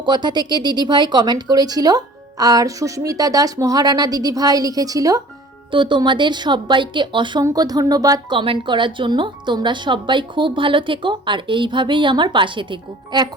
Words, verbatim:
কথা থেকে দিদিভাই কমেন্ট করেছিল, আর সুস্মিতা দাস মহারানা দিদিভাই লিখেছিল। তো তোমাদের সবাইকে অসংখ্য ধন্যবাদ কমেন্ট করার জন্য। তোমরা সবাই খুব ভালো থেকো আর এইভাবেই আমার পাশে থেকো। এখন